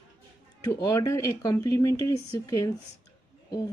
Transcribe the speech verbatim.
To order a complimentary sequence of